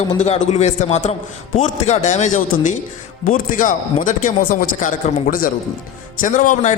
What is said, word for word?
ముందుగా అడుగులు వేస్తే మాత్రం పూర్తిగా డ్యామేజ్ అవుతుంది, పూర్తిగా మొదటికే మోసం వచ్చే కార్యక్రమం కూడా జరుగుతుంది. చంద్రబాబు నాయుడు